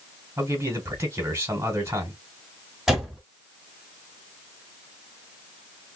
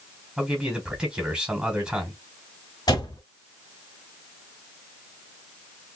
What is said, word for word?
I'll give you the particulars some other time.